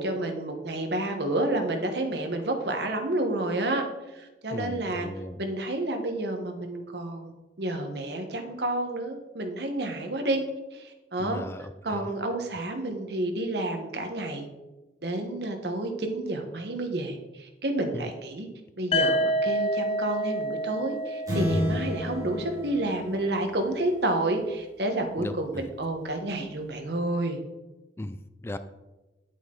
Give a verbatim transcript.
cho mình một ngày ba bữa là mình đã thấy mẹ mình vất vả lắm luôn rồi á. Cho nên Ừm, là rồi. mình thấy là bây giờ mà mình còn nhờ mẹ chăm con nữa, mình thấy ngại quá đi. Đó, Rồi, ô kê. còn ông xã mình thì đi làm cả ngày, đến, ơ, tối chín giờ mấy mới về. Cái mình lại nghĩ bây giờ mà kêu chăm con thêm buổi tối thì ngày mai lại hông đủ sức đi làm, mình lại cũng thấy tội. Thế là cuối Đúng cùng rồi. mình ôm cả ngày luôn bạn ơi. Ừm, rồi.